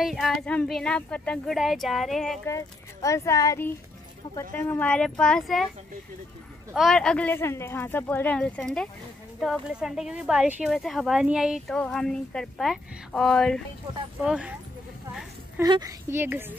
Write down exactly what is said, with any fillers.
आज हम बिना पतंग उड़ाए जा रहे हैं घर और सारी पतंग हमारे पास है। और अगले संडे, हाँ सब बोल रहे हैं अगले संडे, तो अगले संडे क्योंकि बारिश की वजह से हवा नहीं आई तो हम नहीं कर पाए। और ये